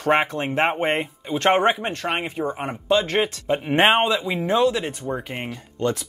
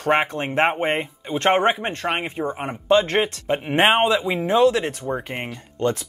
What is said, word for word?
crackling that way, which I would recommend trying if you're on a budget. But now that we know that it's working, let's